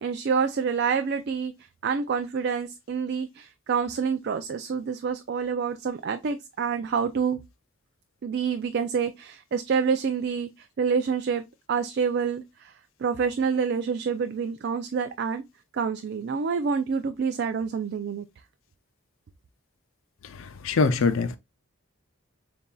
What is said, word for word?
ensures reliability and confidence in the counseling process. So this was all about some ethics and how to the we can say establishing the relationship, a stable professional relationship between counselor and counselee. Now I want you to please add on something in it. Sure, sure, Dev.